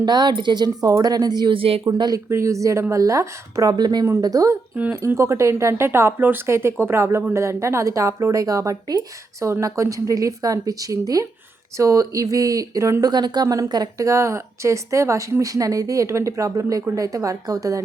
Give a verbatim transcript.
Detergent powder అనేది use చేయకుండా liquid use చేయడం వల్ల ప్రాబ్లం ఏమి ఉండదు. ఇంకొకటి ఏంటంటే టాప్ లోడ్స్కి అయితే ఎక్కువ ప్రాబ్లం ఉండదంట. నాది టాప్ లోడే కాబట్టి సో నాకు కొంచెం రిలీఫ్గా అనిపించింది. సో ఇవి రెండు కనుక మనం కరెక్ట్గా చేస్తే వాషింగ్ మిషన్ అనేది ఎటువంటి ప్రాబ్లం లేకుండా అయితే వర్క్ అవుతుందండి.